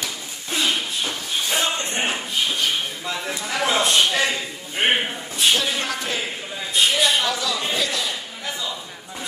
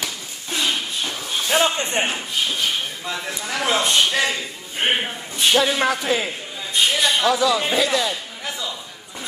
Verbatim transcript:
Gyere, kezel! Gyerünk Máté, már nem olyan, gyerünk! Gyerünk Máté! Azaz, véded! Ez az!